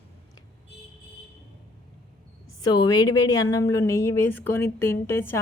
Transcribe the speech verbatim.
so వేడి వేడి అన్నంలో నెయ్యి వేసుకొని తింటే